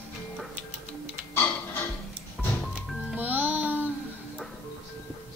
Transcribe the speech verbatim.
(no speech)